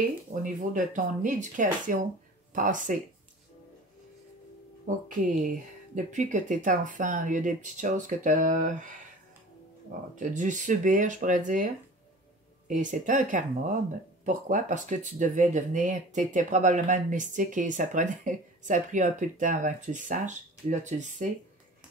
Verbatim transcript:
au niveau de ton éducation passée. OK. Depuis que tu es enfant, il y a des petites choses que tu as, oh, dû subir, je pourrais dire. Et c'est un karma. Pourquoi? Parce que tu devais devenir, tu étais probablement une mystique et ça, prenait, ça a pris un peu de temps avant que tu le saches. Là, tu le sais.